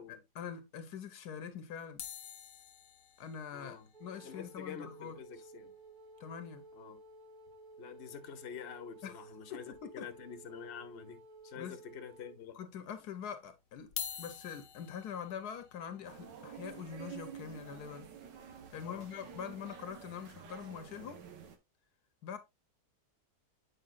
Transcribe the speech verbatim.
انا الفيزيكس شغلتني فعلا. انا اه ناقص فيها اتحمست ثمان جامد في درجات. الفيزيكس يعني. تمانية. اه لا دي ذكرى سيئة قوي بصراحة، مش عايز افتكرها تاني. ثانوية عامة دي مش عايز بس افتكرها تاني، لا. كنت مقفل بقى ال- بس الامتحانات اللي بعدها بقى كان عندي أح- احياء وجيولوجيا وكيمياء غالبا. المهم بقى بعد ما انا قررت ان انا مش هحضرهم وهشيلهم بقى